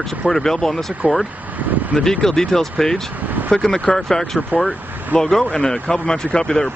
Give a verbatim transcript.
Support available on this Accord. On the vehicle details page, click on the Carfax report logo and a complimentary copy of that report.